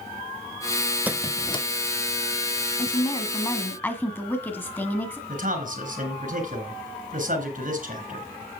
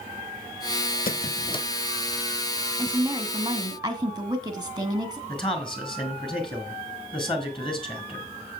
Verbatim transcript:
And to marry for money, I think the wickedest thing in existence. The Thomases, in particular, the subject of this chapter.